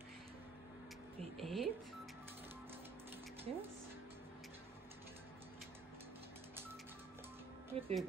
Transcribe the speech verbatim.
The eight. Yes. Pretty